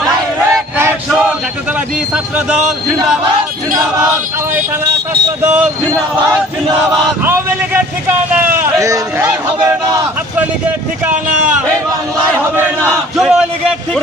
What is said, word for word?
direct action জাতীয়তাবাদী ছাত্র দল জিন্দাবাদ জিন্দাবাদ কালাই থানা ছাত্র দল জিন্দাবাদ জিন্দাবাদ আওয়ামী লীগের ঠিকানা এই হবে না ছাত্রলীগের ঠিকানা এই বাংলায় হবে না যুবলীগের ঠিকানা